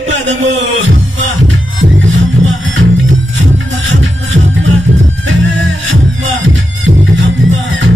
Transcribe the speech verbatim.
పదము